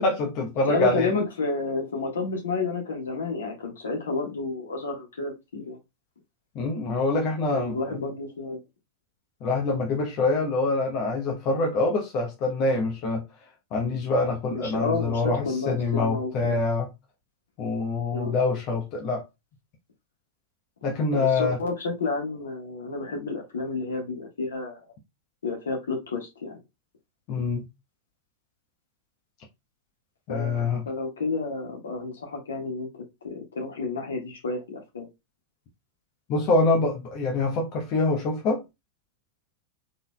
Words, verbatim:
لا تتفرج انا عليه. بكلمك في في مطب صناعي ده، انا كان زمان يعني، كنت ساعتها برضو اصغر من كده بكتير يعني. امم هقول لك احنا الواحد برضو صغير. الواحد لما كبر شويه اللي هو لا انا عايز اتفرج اه بس هستناه، مش ما عنديش بقى انا خلق مش انا اه انزل مش واروح هدخل بقى السينما السينما وكده. وبتاع اه. ودوشه وبتاع لا. لكن بس آه، هو بشكل عام آه، انا بحب الافلام اللي هي بيبقى فيها بيبقى فيها بلوت تويست يعني. مم، ف- آه، فلو كده أبقى أنصحك يعني إن أنت ت- تروح للناحية دي شوية في الأفلام. بص هو انا ب... ب- يعني هفكر فيها واشوفها